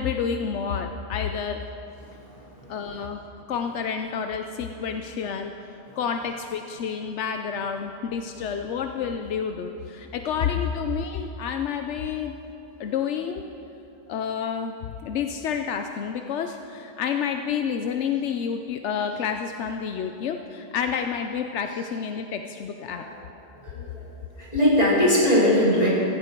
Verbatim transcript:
be doing more, either uh, concurrent or else sequential, context switching, background, digital. What will you do? According to me, I might be doing uh, digital tasking, because I might be listening the YouTube uh, classes from the YouTube, and I might be practicing in the textbook app. Like that is fine, right?